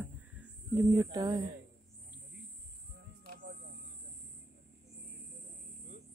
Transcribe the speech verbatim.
Gym घट्टा है।